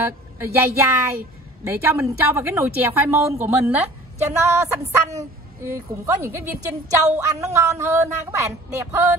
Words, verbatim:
dài dài để cho mình cho vào cái nồi chè khoai môn của mình á, cho nó xanh xanh, cũng có những cái viên chân trâu ăn nó ngon hơn ha các bạn, đẹp hơn.